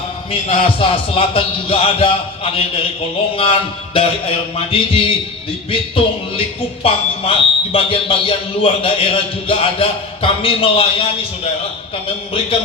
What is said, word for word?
Minahasa Selatan juga ada, ada yang dari Kolongan, dari Air Madidi, di Bitung, Likupang, di bagian-bagian luar daerah juga ada. Kami melayani saudara, kami memberikan